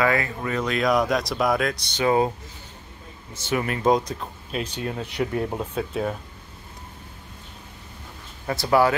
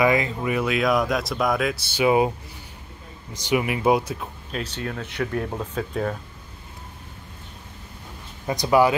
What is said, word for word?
Really, uh, that's about it. So I'm assuming both the A C units should be able to fit there. That's about it.